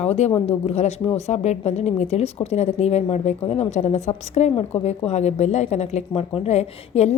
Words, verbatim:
ಯಾವುದೇ ಒಂದು ಗೃಹಲಕ್ಷ್ಮಿ ಹೊಸ ಅಪ್ಡೇಟ್ ಬಂದರೆ ನಿಮಗೆ ತಿಳಿಸ್ಕೊಡ್ತೀನಿ. ಅದಕ್ಕೆ ನೀವೇನು ಮಾಡಬೇಕು ಅಂದರೆ ನಮ್ಮ ಚಾನಲ್ನ ಸಬ್ಸ್ಕ್ರೈಬ್ ಮಾಡ್ಕೋಬೇಕು, ಹಾಗೆ ಬೆಲ್ ಐಕನ್ನ ಕ್ಲಿಕ್ ಮಾಡಿಕೊಂಡ್ರೆ ಎಲ್ಲ